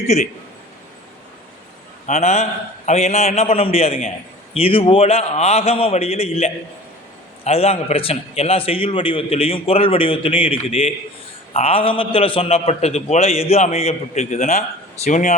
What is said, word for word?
இருக்குது. ஆனால் அவங்க என்ன என்ன பண்ண முடியாதுங்க, இதுபோல் ஆகம வழியில் இல்லை. அதுதான் அங்கே பிரச்சனை. எல்லாம் செய்யுள் வடிவத்திலையும் குரல் வடிவத்திலையும் இருக்குது. ஆகமத்தில் சொன்னப்பட்டது போல் எது அமைக்கப்பட்டிருக்குதுன்னா சிவஞான